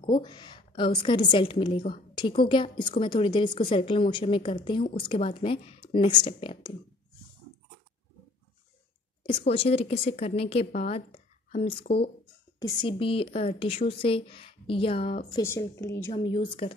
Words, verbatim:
को उसका रिजल्ट मिलेगा। ठीक हो गया। इसको मैं थोड़ी देर इसको सर्कुलर मोशन में करती हूँ, उसके बाद मैं नेक्स्ट स्टेप पे आती हूँ। इसको अच्छे तरीके से करने के बाद हम इसको किसी भी टिश्यू से या फेशियल के लिए जो हम यूज़ करते